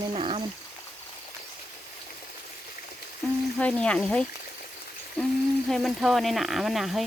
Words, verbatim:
ในหนามันเฮ้ยเนี่ยนี่เฮ้ยเฮ้ยมันท่อในหนามันน่ะเฮ้ย